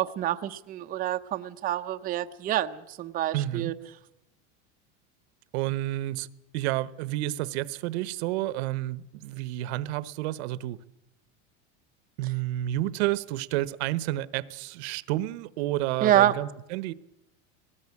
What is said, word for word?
auf Nachrichten oder Kommentare reagieren zum Mhm. Beispiel. Und ja, wie ist das jetzt für dich so? Ähm, wie handhabst du das? Also, du mutest, du stellst einzelne Apps stumm oder dein Ja. ganzes Handy